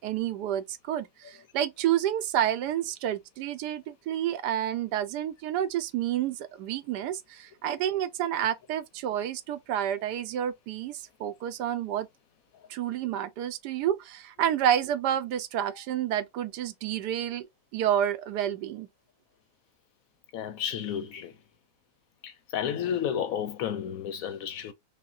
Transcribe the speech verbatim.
any words could. Like choosing silence strategically and doesn't, you know, just means weakness. I think it's an active choice to prioritize your peace, focus on what truly matters to you, and rise above distraction that could just derail your well-being. Absolutely. Silence is like often misunderstood.